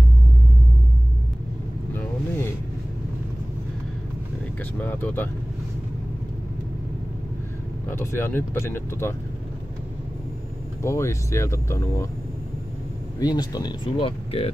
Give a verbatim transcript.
No niin. Elikkäs mä tuota... Mä tosiaan nyppäsin nyt tota... pois sieltä tota nuo Winstonin sulakkeet.